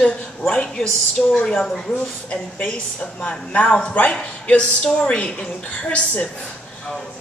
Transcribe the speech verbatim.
to write your story on the roof and base of my mouth. Write your story in cursive.